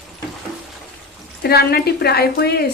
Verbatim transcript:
রান্নাটি প্রায় হয়ে